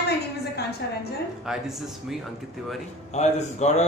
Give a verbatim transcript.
My name is Akansha Ranjan. Hi, this is me, Ankit Tiwari. Hi, this is Gaurav.